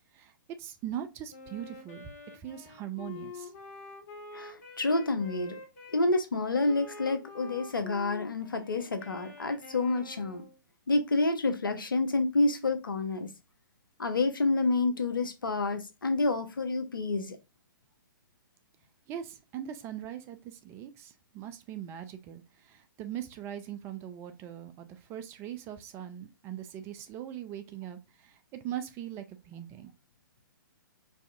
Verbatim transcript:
It's not just beautiful, it feels harmonious. True, Tanvir. Even the smaller lakes like Uday Sagar and Fateh Sagar add so much charm. They create reflections in peaceful corners, away from the main tourist spots, and they offer you peace. Yes, and the sunrise at these lakes must be magical. The mist rising from the water, or the first rays of sun, and the city slowly waking up, it must feel like a painting.